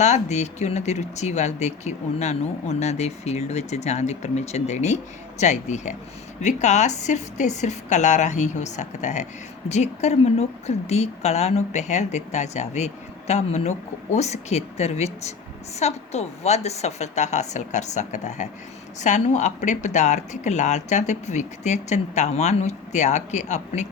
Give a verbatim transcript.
ਆ ਦੇਖ ਕੇ ਉਹਨਾਂ ਦੀ ਰੁਚੀ ਵੱਲ ਦੇਖ ਕੇ ਉਹਨਾਂ ਨੂੰ ਉਹਨਾਂ ਦੇ ਫੀਲਡ ਵਿੱਚ ਜਾਣ ਦੀ ਪਰਮਿਸ਼ਨ ਦੇਣੀ ਚਾਹੀਦੀ ਹੈ। ਵਿਕਾਸ ਸਿਰਫ ਅਤੇ ਸਿਰਫ ਕਲਾ ਰਾਹੀਂ ਹੋ ਸਕਦਾ ਹੈ। ਜੇਕਰ ਮਨੁੱਖ ਦੀ ਕਲਾ ਨੂੰ ਪਹਿਲ ਦਿੱਤਾ ਜਾਵੇ ਤਾਂ ਮਨੁੱਖ ਉਸ ਖੇਤਰ ਵਿੱਚ ਸਭ ਤੋਂ ਵੱਧ ਸਫਲਤਾ ਹਾਸਲ ਕਰ ਸਕਦਾ ਹੈ। ਸਾਨੂੰ ਆਪਣੇ ਪਦਾਰਥਿਕ ਲਾਲਚਾਂ ਅਤੇ ਭਵਿੱਖ ਦੀਆਂ ਚਿੰਤਾਵਾਂ ਨੂੰ ਤਿਆਗ ਕੇ ਆਪਣੀ